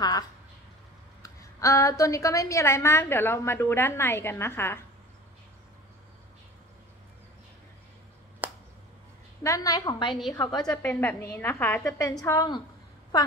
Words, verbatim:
ค่ะเอ่อตัวนี้ก็ไม่มีอะไรมากเดี๋ยวเรามาดูด้านในกันนะคะด้านในของใบนี้เขาก็จะเป็นแบบนี้นะคะจะเป็นช่อง